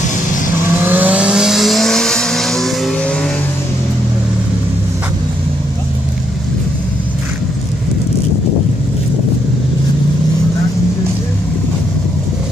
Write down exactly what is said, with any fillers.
(no speech)